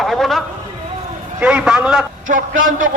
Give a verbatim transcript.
হব না, সেই বাংলা চক্রান্ত